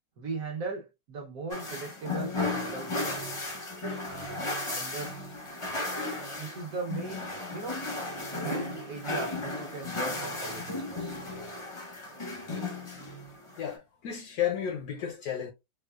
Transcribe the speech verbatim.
We handle the more predictable and this, this is the main, you know, area that you can work on your business. Yeah, please share me your biggest challenge.